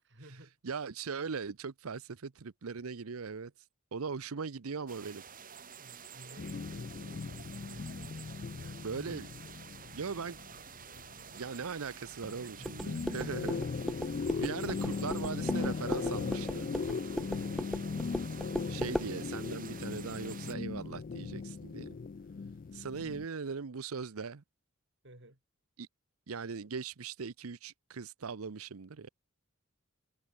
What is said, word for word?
Ya şöyle çok felsefe triplerine giriyor, evet. O da hoşuma gidiyor ama benim. Böyle, yo ben, ya ne alakası var oğlum şimdi? Bir yerde Kurtlar Vadisi'ne referans almıştı. Şey diye, senden bir tane daha yoksa eyvallah diyeceksin diye. Sana yemin ederim bu sözde i- yani geçmişte iki üç kız tavlamışımdır ya.